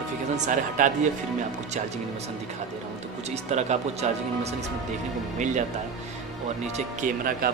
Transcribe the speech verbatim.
Notification सारे हटा दिए, फिर मैं आपको चार्जिंग एनिमेशन दिखा दे रहा हूँ। तो कुछ इस तरह का आपको चार्जिंग एनिमेशन इसमें देखने को मिल जाता है। और नीचे कैमरा का